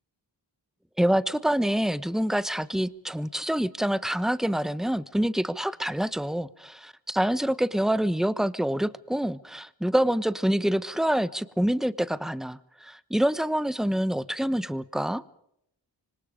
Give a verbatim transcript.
대화 초반에 누군가 자기 정치적 입장을 강하게 말하면 분위기가 확 달라져. 자연스럽게 대화를 이어가기 어렵고 누가 먼저 분위기를 풀어야 할지 고민될 때가 많아. 이런 상황에서는 어떻게 하면 좋을까?